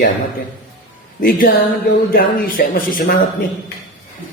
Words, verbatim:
Kiamat ya. Di jangan jauh jangan, saya masih semangat nih.